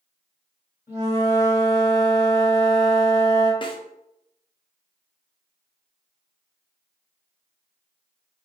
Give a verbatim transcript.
(no speech)